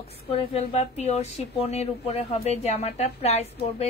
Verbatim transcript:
Box করে ফেলবা। Pure শিপনের উপরে হবে জামাটা, প্রাইস পড়বে